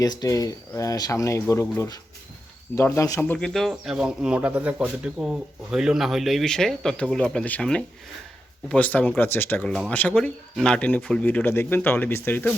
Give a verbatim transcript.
গেস্টে সামনে এই গরুগুলোর দরদাম সম্পর্কিত এবং মোটা তাজা কতটুকু হইল না হইল এই বিষয়ে তথ্যগুলো আপনাদের সামনে উপস্থাপন করার চেষ্টা করলাম। আশা করি না টেনে ফুল ভিডিওটা দেখবেন, তাহলে বিস্তারিত